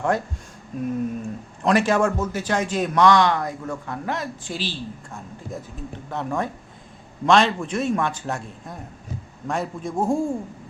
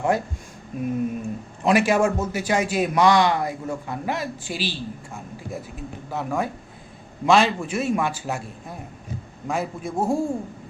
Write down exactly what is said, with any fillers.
হয়। অনেকে আবার বলতে চায় যে মা এগুলো খান না, চেরি খান, ঠিক আছে, কিন্তু তা নয়। মায়ের পুজোয় মাছ লাগে, হ্যাঁ, মায়ের পুজোয় বহু